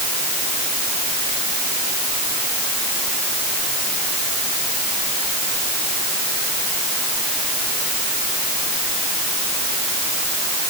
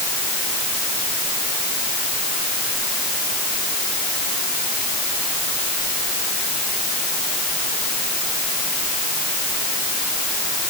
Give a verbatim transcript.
(no speech)